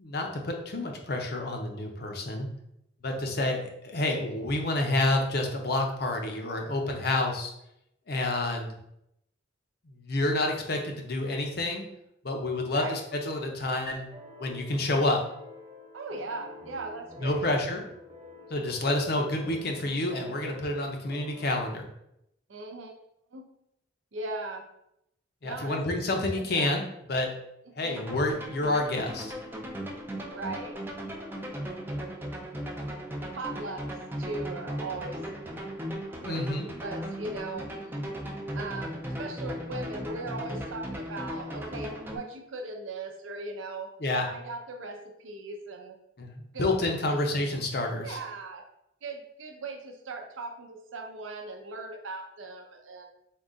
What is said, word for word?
not to put too much pressure on the new person, but to say, "Hey, we wanna have just a block party or an open house, and you're not expected to do anything, but we would love to Right. schedule at a time when you can show up. No pressure. So just let us know a good weekend for you, and we're gonna put it on the community calendar. Yeah, if you wanna bring something, you can, but hey, we're you're our guest." Mhm. Yeah. Yeah. Built-in conversation starters.